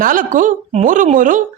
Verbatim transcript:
ನಾಲ್ಕು ಮೂರು ಮೂರು